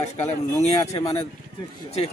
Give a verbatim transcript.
আজকাল নুঙে আছে মানে